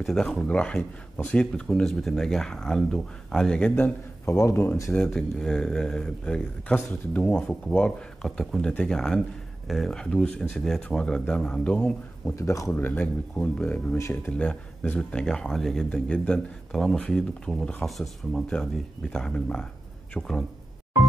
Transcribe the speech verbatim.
بتدخل جراحي بسيط بتكون نسبة النجاح عنده عالية جدا. فبرضه انسداد كثرة الدموع في الكبار قد تكون ناتجة عن حدوث انسداد في مجرى الدم عندهم، والتدخل والعلاج بيكون بمشيئة الله نسبة نجاحه عالية جدا جدا طالما في دكتور متخصص في المنطقة دي بيتعامل معاه. شكرا.